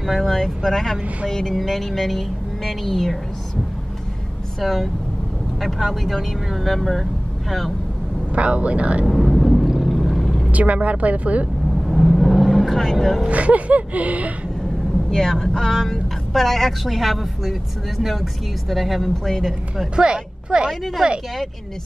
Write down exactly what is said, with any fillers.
in my life, but I haven't played in many, many, many years. So I probably don't even remember how. Probably not. Do you remember how to play the flute? Kind of. Yeah. Um, but I actually have a flute, so there's no excuse that I haven't played it. But play, why, play, why did play. I get in this